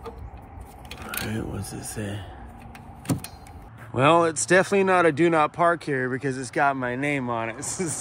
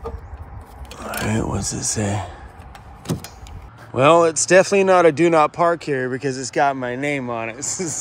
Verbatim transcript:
All right, what's it say? Well, it's definitely not a do not park here because it's got my name on it.